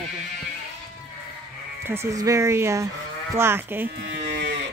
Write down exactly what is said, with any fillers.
Because he's very uh, black, eh?